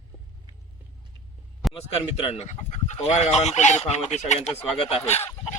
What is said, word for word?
नमस्कार मित्रांनो, पवार गावरान पोल्ट्री फार्म मध्ये सगळ्यांचं स्वागत आहे.